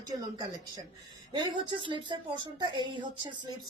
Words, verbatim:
Loan collection. এই হচ্ছে স্লিপসের পোর্শনটা, এই হচ্ছে স্লিপস